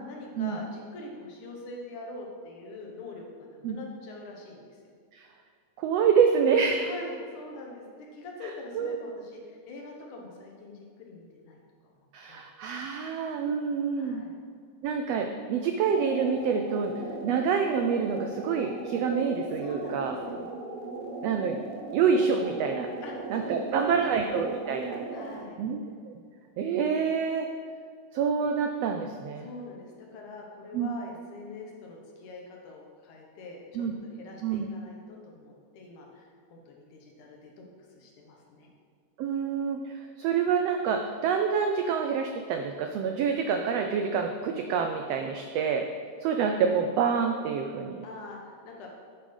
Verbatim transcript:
何かじっくり腰を据えてやろうっていう能力がなうん。くなっちゃうらしいんですよ。怖いですね。はい、そうなんです。で、気が付いたらそういえば私、映画とかも最近じっくり見てないとか思って。ああ、うんうん。はい。なんか短いリール見てると、長いの見るのがすごい気がめいるというそうなんでか、すよ。あの、よいしょみたいな、あ、なんかそうです頑張らないとみたいな。はい。うん。ええ、そうなったんですね。そうなんです。だから、これうん。は エスエヌエス との付き合い方を変えて、ちょっうん。と減らしていうん。かないとと思って、今ほんとにデジタルデトックスしてますね。うーん、それはなんか、だんだん時間を減らしていったんですか？そのじゅうじかんからじゅうじかん、くじかんみたいにして、そうじゃなくてもうバーンっていう風に。ああ、なんか